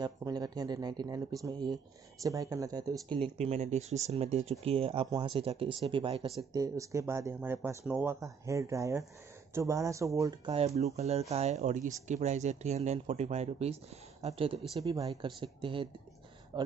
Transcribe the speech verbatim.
आपको मिलेगा three hundred ninety nine rupees में। ये इसे बाय करना चाहते हो इसकी लिंक भी मैंने डिस्क्रिप्शन में दे चुकी है, आप वहाँ से जाके इसे भी बाय कर सकते हैं। उसके बाद है हमारे पास नोवा का हेयर ड्रायर जो बारह सौ वोल्ट का है, ब्लू कलर का है और इसकी प्राइस है three hundred forty five rupees. आप चाहे तो इसे भी बाय कर सकते हैं। और